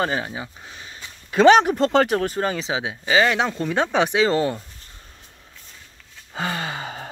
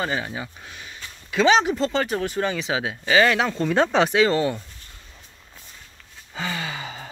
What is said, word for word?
아니야. 그만큼 폭발적으로 수량이 있어야 돼. 에이, 난 고민할까 세요. 하...